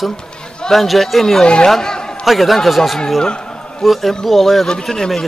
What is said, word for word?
Bence en iyi oynayan hak eden kazansın diyorum. Bu, bu olaya da bütün emeği